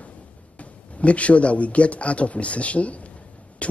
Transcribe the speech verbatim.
make sure that we get out of recession.